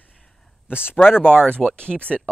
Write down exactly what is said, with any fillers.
The spreader bar is what keeps it